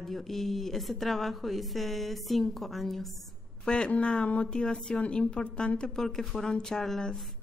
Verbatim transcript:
Y ese trabajo hice cinco años. Fue una motivación importante porque fueron charlas